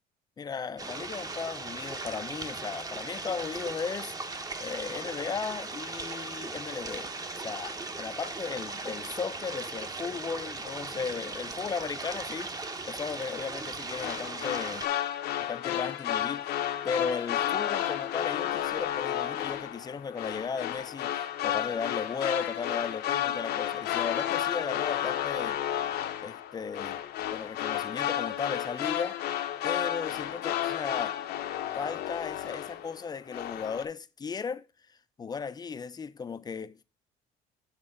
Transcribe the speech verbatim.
Mira, la Liga de Estados Unidos, para mí, o sea, para mí Estados Unidos es eh, N B A y M L B. O sea, en la parte del, del soccer, es el fútbol, no sé, el fútbol americano sí, eso obviamente sí tiene bastante, bastante ranking allí, pero el fútbol como tal, ellos quisieron, ellos que quisieron que con la llegada de Messi, tratar de darle vuelo, tratar de darle público a la cosa. Y si la verdad es que sí agarró bastante este, bueno, reconocimiento como tal esa liga, pero siento que o sea, falta esa, esa cosa de que los jugadores quieran jugar allí, es decir, como que